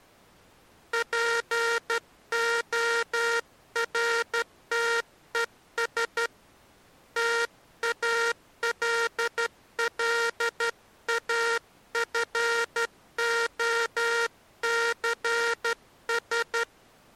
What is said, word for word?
(no speech)